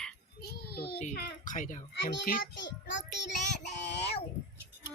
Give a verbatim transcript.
โรตีไข่ดาวแฮมชีสโรตีเละแล้ว